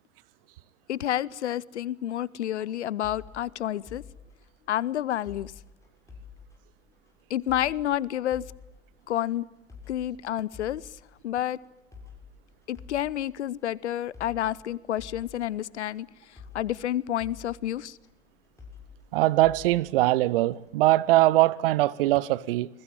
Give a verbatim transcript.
It helps us think more clearly about our choices and the values. It might not give us concrete answers, but it can make us better at asking questions and understanding our different points of views. Uh, that seems valuable. But uh, what kind of philosophy